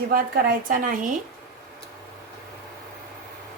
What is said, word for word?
अजिबात करायचा नाही.